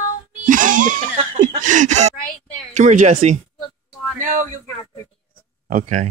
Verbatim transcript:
Right there. Come here, Jesse. No, you'll get a picture. Okay.